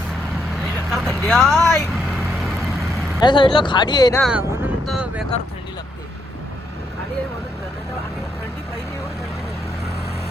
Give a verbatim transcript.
बेकार थंडी आहे या साईडला खाडी आहे ना म्हणून तर बेकार थंडी लागते. खाडी आहे म्हणून थंडी पहिली एवढी थंडी